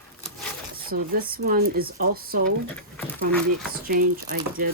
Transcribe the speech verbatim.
So this one is also from the exchange I did